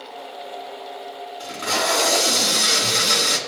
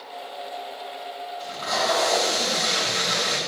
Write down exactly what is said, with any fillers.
(no speech)